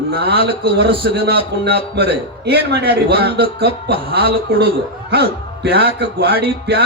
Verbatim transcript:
ನಾಲ್ಕು ವರ್ಷ ದಿನ ಪುಣ್ಯಾತ್ಮರೇ ಏನ್ ಮಾಡ್ಯಾರ? ಒಂದು ಕಪ್ ಹಾಲು ಕೊಡುದು, ಪ್ಯಾಕ್ ಗ್ವಾಡಿ ಪ್ಯಾಕ್